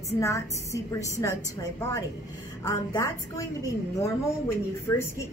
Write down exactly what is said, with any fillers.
It's not super snug to my body. Um, that's going to be normal when you first get